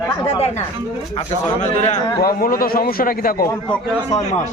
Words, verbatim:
আচ্ছা ছয় মাস ধরে মূলত সমস্যাটা কি থাকো? ছয় মাস